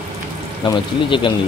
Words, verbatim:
நம்ம chilli chicken